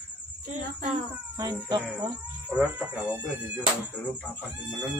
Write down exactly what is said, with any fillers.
Real talk ko. Real talk lang. Pwede dito lang tulog. Papat yung malang